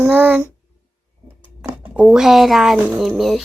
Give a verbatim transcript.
저는 오해란 님이